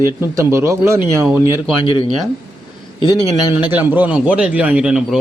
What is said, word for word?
எட்நூற்றம்பது ரூபாக்குள்ளே நீங்கள் ஒன் இயருக்கு வாங்கிடுவீங்க. இது நீங்கள் நினைக்கலாம் ப்ரோ நான் கோட்டை இட்லி வாங்கிடுவேன் ப்ரோ